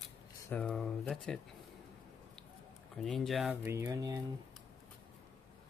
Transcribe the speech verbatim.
So that's it. Greninja, V-Union,